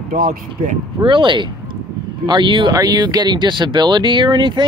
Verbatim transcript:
dog spit. Really? Are you are you getting disability or anything?